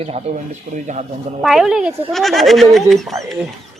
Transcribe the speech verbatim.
হাতেও ব্যান্ডেজ করে দিয়েছে, হাত যন্ত্রণা পায়েও লেগেছে, কোথাও লেগেছে? পায়ে